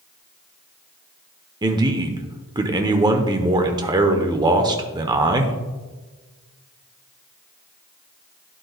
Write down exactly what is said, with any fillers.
Indeed, could anyone be more entirely lost than I?